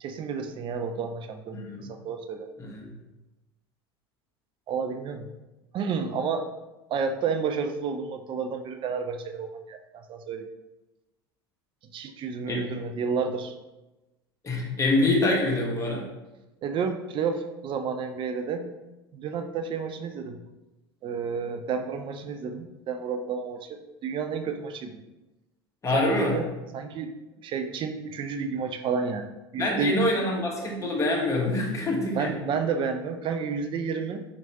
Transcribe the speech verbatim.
Kesin bilirsin ya Batuhan'la şampiyon bilirsen doğru söylerim. Valla bilmiyorum. Ama hayatta en başarısız olduğum noktalardan biri Fenerbahçe'de olmak yani. Ben sana söyleyeyim. Hiç hiç yüzümü güldürmedi yıllardır. N B A'yi takip ediyorum bu arada. Ediyorum. Playoff zamanı N B A'de de. Dün hatta şey maçını izledim. Ee, Denver'ın maçını izledim. Denver Oklahoma maçı. Dünyanın en kötü maçıydı. Harbi mi? Sanki şey Çin üçüncü ligi maçı falan yani. Ben yeni oynanan basketbolu beğenmiyorum. ben, ben de beğenmiyorum. Kanka yüzde yirmi